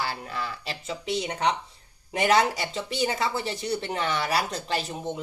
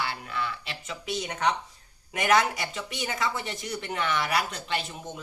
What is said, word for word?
ผ่านแอป ช้อปปี้ นะครับในร้านแอป ช้อปปี้ นะครับก็จะชื่อเป็นร้านเถิดไกลชุมวง